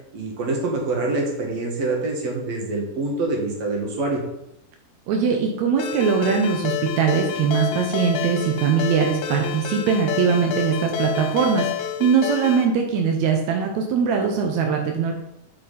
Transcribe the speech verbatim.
y con esto mejorar la experiencia de atención desde el punto de vista del usuario. Oye, ¿y cómo es que logran los hospitales que más pacientes y familiares participen activamente en estas plataformas y no solamente quienes ya están acostumbrados a usar la tecnología?